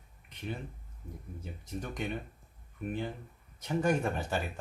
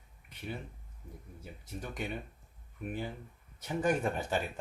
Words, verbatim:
귀는 이제 진돗개는 분명 청각이 더 발달했다.